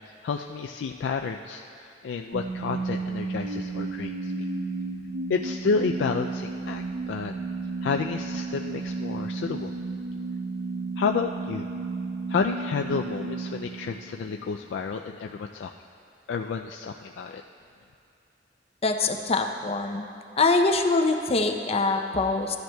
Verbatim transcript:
helps me see patterns in what content energizes or drains me. It's still a balancing act, but having a system makes more suitable. How about you? How do you handle moments when a trend suddenly goes viral and everyone's talking everyone is talking about it? That's a tough one. I usually take a pause